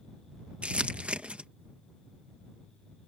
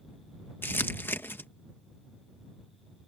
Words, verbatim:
(no speech)